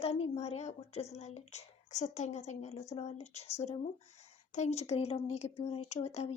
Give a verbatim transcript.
በጣም ማሪያ ቁጭ ትላለች። ስተኛ ተኛለሁ ትለዋለች። እሱ ደግሞ ተኝ ችግር የለውም እኔ ግቢውን አይቼ ወጣ